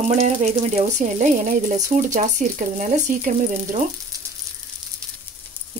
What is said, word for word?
ரொம்ப நேரம் வேக வேண்டிய அவசியம் இல்லை, ஏன்னா இதில் சூடு ஜாஸ்தி இருக்கிறதுனால சீக்கிரமே வெந்துடும்.